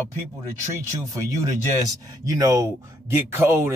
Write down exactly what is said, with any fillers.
people to treat you for you to just, you know, get cold